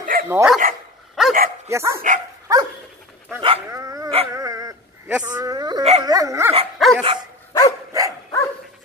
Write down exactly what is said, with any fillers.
No. Yes. Yes. Yes.